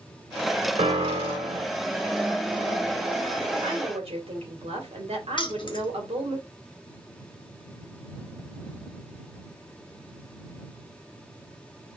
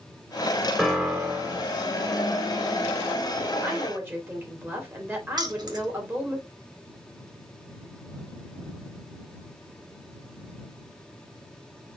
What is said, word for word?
I know what you're thinking, Bluff, and that I wouldn't know a bull...